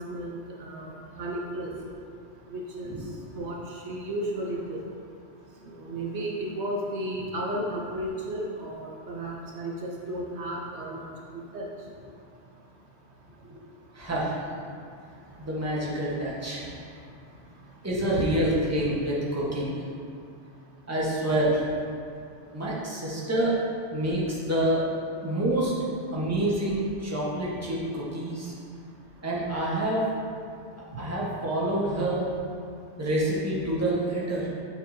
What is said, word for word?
with uh, honey press, which is what she usually did. So maybe it was the oven temperature, or perhaps I just don't have a magical touch. Ha! The magical touch is a real thing with cooking. I swear, my sister makes the most amazing chocolate chip cookies, and I have I have followed her recipe to the letter.